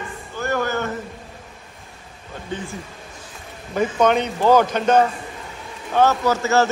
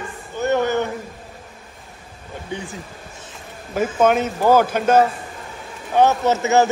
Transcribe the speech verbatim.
ओए ओए ओए वड्डी सी भाई, पानी बहुत ठंडा। आ पुर्तगाल